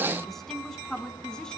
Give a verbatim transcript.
by a distinguished public physician.